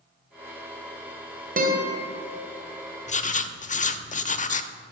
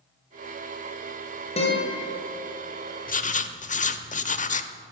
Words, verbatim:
(no speech)